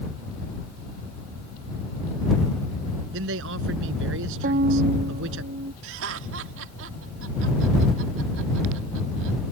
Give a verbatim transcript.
Then they offered me various drinks, of which I...